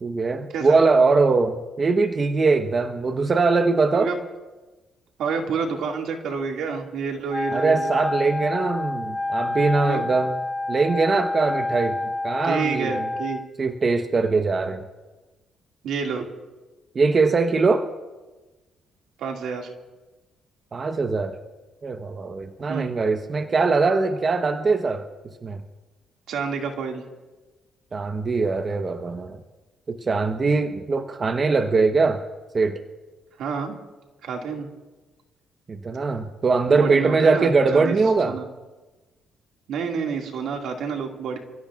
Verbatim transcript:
ठीक है। वो कैसा? वाला और वो ये भी ठीक है एकदम। वो दूसरा वाला भी बताओ। अगर अगर पूरा दुकान चेक करोगे क्या? ये लो, ये लो, अरे ये लो। साथ लेंगे ना हम, आप भी ना तो एकदम लेंगे ना आपका मिठाई। कहाँ हम ठीक है, ठीक। सिर्फ टेस्ट करके जा रहे हैं। ये लो। ये कैसा है किलो? पाँच हजार। पाँच हजार? अरे बाबा इतना हम्म। महंगा, इसमें क्या लगा, क्या डालते हैं सर इसमें? चांदी का फॉइल। चांदी? अरे बाबा, तो चांदी लोग खाने लग गए क्या सेठ? हाँ, खाते हैं। इतना? तो अंदर बॉडी पेट में में होता है जाके ना, गड़बड़ चांदी नहीं होगा? सोना। नहीं नहीं नहीं, सोना खाते हैं ना लोग, बॉडी।